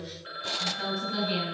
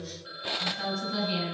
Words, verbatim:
It fell to the hand.